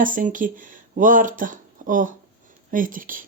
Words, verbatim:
Варта. О, видите.